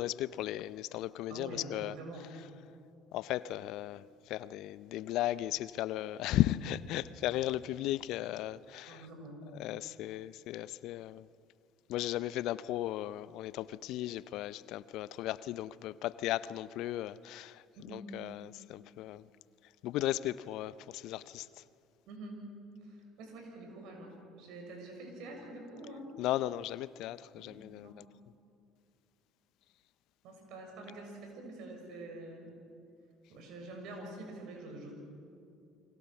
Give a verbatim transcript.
Respect pour les, les stand-up comédiens parce que en fait euh, faire des, des blagues et essayer de faire le faire rire le public euh, euh, c'est c'est assez euh, moi j'ai jamais fait d'impro euh, en étant petit, j'ai pas j'étais un peu introverti donc euh, pas de théâtre non plus euh, donc euh, c'est un peu euh, beaucoup de respect pour euh, pour ces artistes. Non non non, jamais de théâtre, jamais de- d'impro.